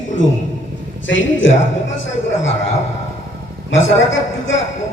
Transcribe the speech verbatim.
Belum. Sehingga memang saya berharap masyarakat juga